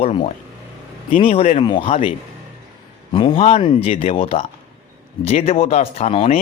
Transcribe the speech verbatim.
মঙ্গলময়, তিনি হলেন মহাদেব, মহান যে দেবতা, যে দেবতার স্থান অনেক